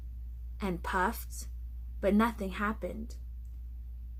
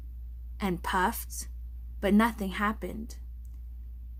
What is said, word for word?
and puffed, but nothing happened.